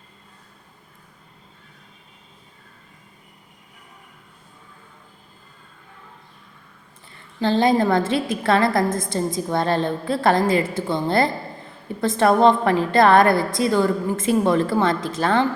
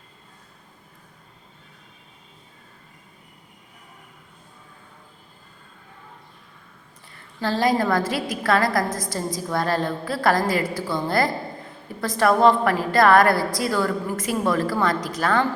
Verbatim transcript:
நல்லா இந்த மாதிரி திக்கான கன்சிஸ்டன்சிக்கு வர அளவுக்கு கலந்து எடுத்துக்கோங்க. இப்போ ஸ்டவ் ஆஃப் பண்ணிவிட்டு ஆற வச்சு இது ஒரு மிக்சிங் பவுலுக்கு மாற்றிக்கலாம்.